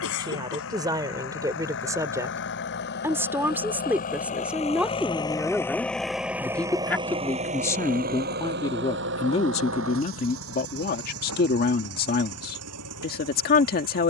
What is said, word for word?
she added, desiring to get rid of the subject. And storms and sleeplessness are nothing when they are over. The people actively concerned went quietly to work, and those who could do nothing but watch stood around in silence. If of its contents, however,